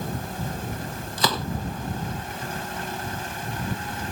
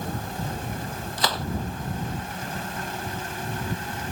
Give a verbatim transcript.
(no speech)